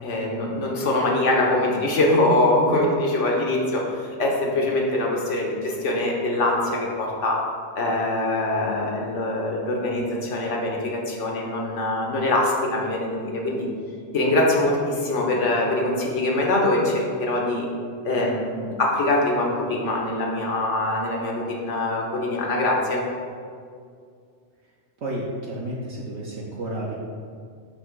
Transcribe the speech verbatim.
Ehm, no non sono maniaca come ti dicevo come ti dicevo all'inizio, è semplicemente una questione di gestione dell'ansia che porta, ehm, l l'organizzazione e la pianificazione non non elastica, mi viene da dire. Quindi ti ringrazio moltissimo per per i consigli che m'hai dato e cercherò di, ehm, applicarli quanto prima nella mia nella mia routine quotidiana. Grazie. Poi chiaramente se dovessi ancora